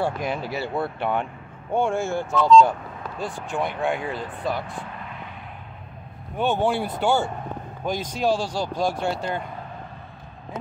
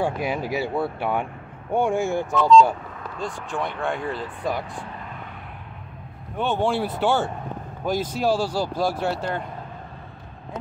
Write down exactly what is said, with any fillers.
truck in to get it worked on. Oh, it's all up. This joint right here that sucks. Oh, it won't even start. Well, you see all those little plugs right there?